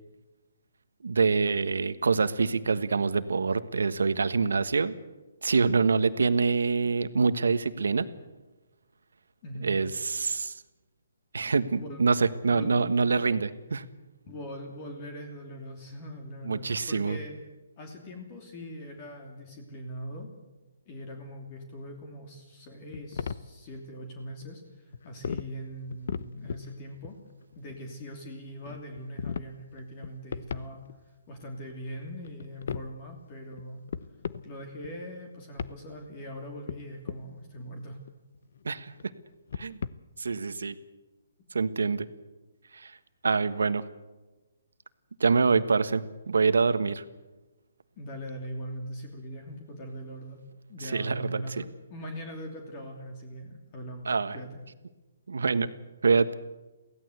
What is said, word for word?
de cosas físicas, digamos, deportes o ir al gimnasio, si uno no le tiene mucha disciplina, Ujú. es, no Vol- sé, no, no, vol- no le rinde vol- volver es doloroso, la verdad. muchísimo. Porque hace tiempo sí era disciplinado y era como que estuve como seis, siete, ocho meses así en, en ese tiempo, de que sí o sí iba de lunes a viernes prácticamente y estaba bastante bien y en forma, pero lo dejé, pasaron cosas y ahora volví y es como estoy muerto. Sí, sí, sí, se entiende. Ay, bueno, ya me voy, parce, voy a ir a dormir. Dale, dale, igualmente, sí, porque ya es un poco tarde, la verdad. Sí, Ya la verdad, mañana, sí. to- mañana tengo que trabajar, así que hablamos. Ah, Cuídate. bueno, cuídate.